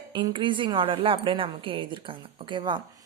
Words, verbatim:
Increasing ஆர்டரில் அப்படியே நமக்கு எழுதியிருக்காங்க. ஓகேவா?